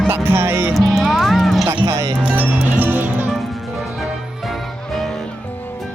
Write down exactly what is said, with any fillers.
ตักไข่ตักไข่